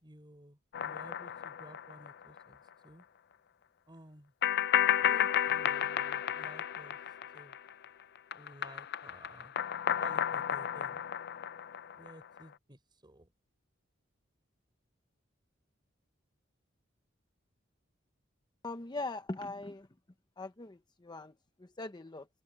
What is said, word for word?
you were able to grab one or two things too. Um, if you like us to, like, uh, let it be so. Um, yeah, I agree with you, and you said a lot.